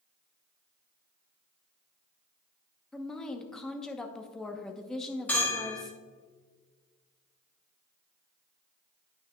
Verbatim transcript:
Her mind conjured up before her the vision of what was